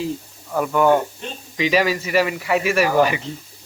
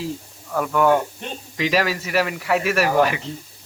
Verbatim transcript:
অল্প ভিটামিন সিটামিন খাইতে যাইব আর কি।